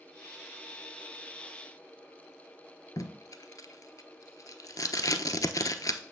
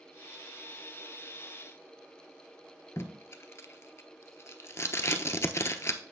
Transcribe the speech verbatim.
(no speech)